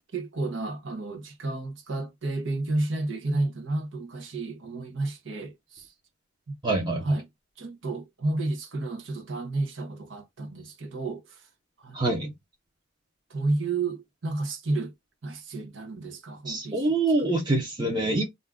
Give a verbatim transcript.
結構な、あの、時間を使って勉強しないといけないんだなと昔思いまして、はいはいはい。はい。ちょっとホームページ作るのをちょっと断念したことがあったんですけど、あの、はい。どういうなんかスキルが必要になるんですか、ホームページを作る。そうですね。一